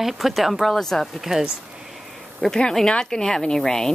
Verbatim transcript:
I put the umbrellas up because we're apparently not going to have any rain.